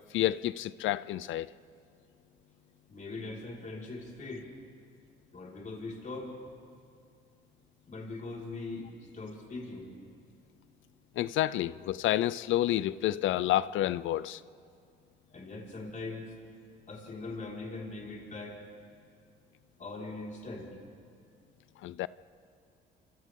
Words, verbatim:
Fear keeps it trapped inside. Maybe that's why friendships fade. Not because we stop, but because we stop speaking. Exactly, the silence slowly replaced the laughter and words. And yet sometimes a single memory can bring it back all in an instant. And that